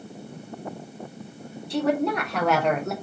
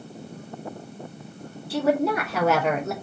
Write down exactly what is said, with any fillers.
She would not, however, let